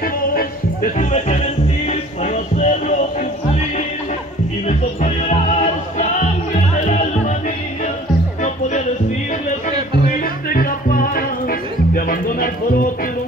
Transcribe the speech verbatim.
Te tuve que mentir para no hacerlo sufrir y me tocó llorar sangre del alma mía. No podía decirles que fuiste capaz de abandonar por otro.